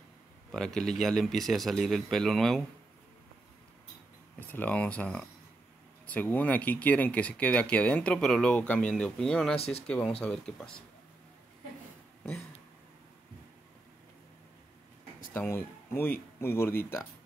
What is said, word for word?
para que ya le empiece a salir el pelo nuevo. Esta la vamos a, según aquí quieren que se quede aquí adentro, pero luego cambian de opinión, así es que vamos a ver qué pasa. Está muy, muy, muy gordita.